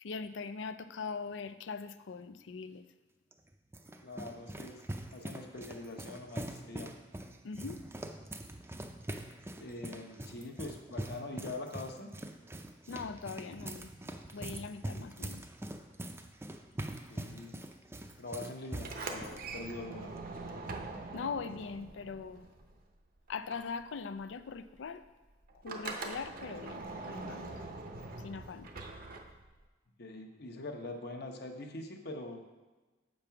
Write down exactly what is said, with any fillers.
Sí, a mí también me ha tocado ver clases con civiles. No, no, sí, hacen especialización, maestría. Uh-huh. eh, sí, pues bacano. ¿Y ya la acabaste? No, todavía no. Voy en la mitad más. ¿No vas en línea? No, voy bien, pero atrasada con la malla curricular, curricular pero bien, sin afán. Okay. Y esa carrera es buena, o sea, es difícil, pero